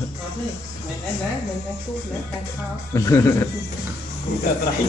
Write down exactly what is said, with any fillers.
Mình ăn đấy, mình ăn chút nữa, ăn khao. Cũng thật right.